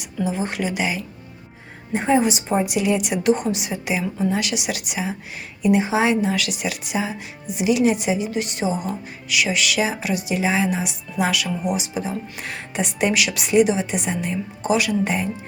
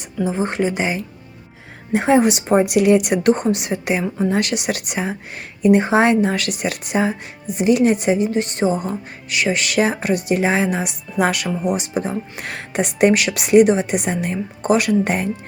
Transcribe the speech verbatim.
нових людей. Нехай Господь зілється Духом Святим у наші серця, і нехай наші серця звільняться від усього, що ще розділяє нас з нашим Господом, та з тим, щоб слідувати за Ним кожен день,